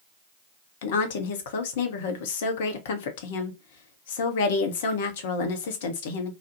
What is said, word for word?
An aunt in his close neighborhood was so great a comfort to him, so ready and so natural an assistance to him